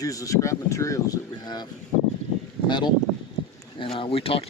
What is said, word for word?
Use the scrap materials that we have, metal, and uh, we talked